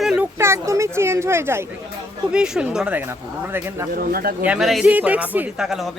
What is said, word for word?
লুকটা একদমই চেঞ্জ হয়ে যায়, খুবই সুন্দর। দেখেন আপু, দেখেন ক্যামেরা এদিকে করুন আপু, তাকালে হবে